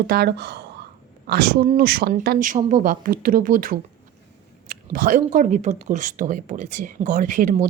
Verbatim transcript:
তার আসন্ন সন্তান সম্ভবা পুত্রবধূ ভয়ঙ্কর বিপদগ্রস্ত হয়ে পড়েছে। গর্ভের মধ্যে